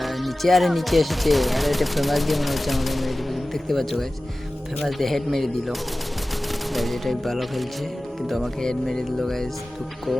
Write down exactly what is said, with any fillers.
নিচে আরে নিচে এসেছে। আর এটা ফেমাস দিয়ে মনে হচ্ছে আমাকে মেরে দিবে, দেখতে পাচ্ছ গাইজ ফেমাস দিয়ে হেড মেরে দিল গাইজ। এটাই ভালো খেলছে কিন্তু আমাকে হেড মেরে দিল গাইজ, দুঃখ।